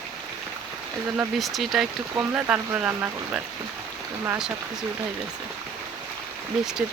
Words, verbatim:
এই জন্য বৃষ্টিটা একটু কমলে তারপরে রান্না করবে আর কি। মা সব কিছু উঠাই গেছে বৃষ্টি